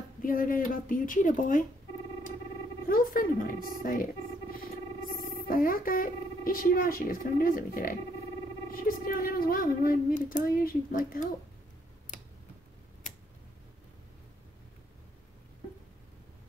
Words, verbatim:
the other day about the Uchida boy. An old friend of mine, Sayaka Ishibashi, is coming to visit me today. She used to know him as well and wanted me to tell you she'd like to help.